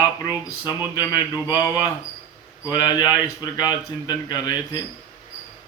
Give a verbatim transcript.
आप लोग समुद्र में डूबा हुआ को राजा इस प्रकार चिंतन कर रहे थे।